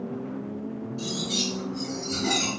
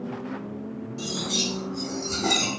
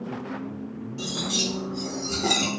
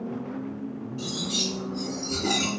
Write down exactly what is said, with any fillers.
(no speech)